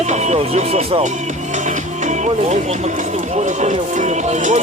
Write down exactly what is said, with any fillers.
Все, жив сосал. Понял, понял, понял, понял.